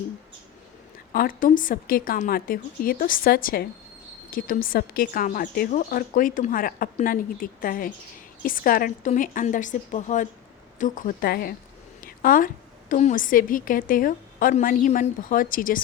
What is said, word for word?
और तुम सबके काम आते हो। ये तो सच है कि तुम सबके काम आते हो और कोई तुम्हारा अपना नहीं दिखता है। इस कारण तुम्हें अंदर से बहुत दुख होता है और तुम मुझसे भी कहते हो और मन ही मन बहुत चीज़ें